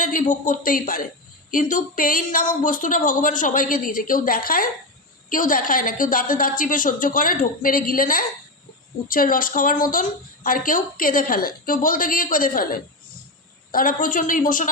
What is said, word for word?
ভোগ করতেই পারে, কিন্তু পেইন নামক বস্তুটা ভগবান সবাইকে দিয়েছে। কেউ দেখায়, কেউ দেখায় না। কেউ দাঁতে দাঁত চিপে সহ্য করে, ঢোক মেরে গিলে নেয় উচ্ছের রস খাওয়ার মতন, আর কেউ কেঁদে ফেলে, কেউ বলতে গিয়ে কেঁদে ফেলে। তারা প্রচণ্ড ইমোশনাল